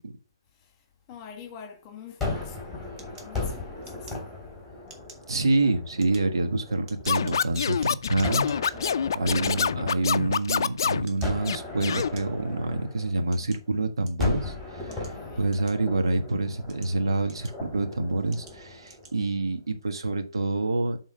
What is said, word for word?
No, averiguar como un curso, sí, sí, deberías buscar lo que te digo. Hay, hay, un, hay una escuela, creo, una vaina que se llama Círculo de Tambores. Puedes averiguar ahí por ese, ese lado del Círculo de Tambores. Y, y pues sobre todo